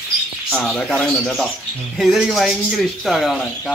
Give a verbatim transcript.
ആ അതെ കറങ്ങുന്നുണ്ട് കേട്ടോ. ഇതെനിക്ക് ഭയങ്കര ഇഷ്ടമാണ് കാണാൻ.